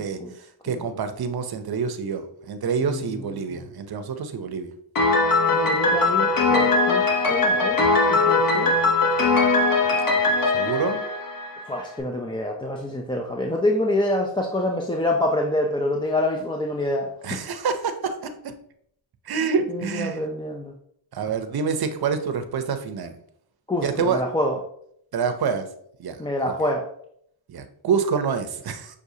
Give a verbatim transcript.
que, que compartimos entre ellos y yo, entre ellos y Bolivia, entre nosotros y Bolivia. ¿Seguro? Pues es que no tengo ni idea, tengo que ser sincero, Javier. No tengo ni idea, estas cosas me servirán para aprender, pero no tengo, ahora mismo no tengo ni idea. Me estoy aprendiendo. A ver, dime si, cuál es tu respuesta final. Cusco, ya te voy... me la juego. ¿Te la juegas? Ya. Me la juego. Ya, Cusco no es.